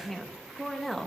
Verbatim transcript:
Yeah, Coronel.